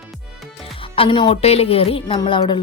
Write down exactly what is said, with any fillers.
അങ്ങനെ ഓട്ടോയിൽ കയറി നമ്മൾ അവിടെ